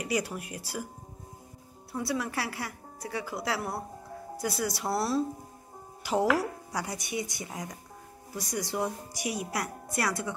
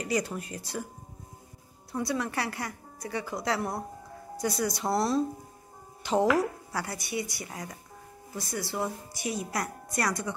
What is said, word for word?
列同学吃。同志们看看这个口袋膜，这是从头把它切起来的，不是说切一半，这样这个